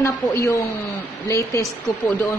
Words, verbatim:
na po yung latest ko po doon